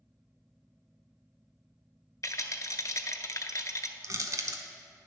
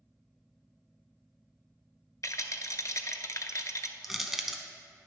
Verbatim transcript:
(no speech)